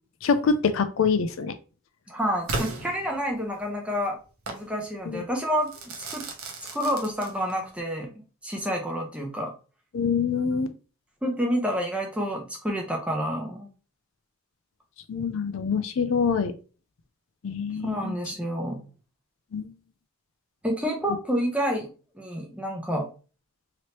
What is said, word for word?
曲ってかっこいいですね。はい、光がないとなかなか難しいので、私も作作ろうとしたことはなくて、小さい頃っていうか、うーん。作ってみたら意外と作れたから。そうなんだ、面白い。えそうなんー、ですよ。うん。え、K-ポップ 以外になんか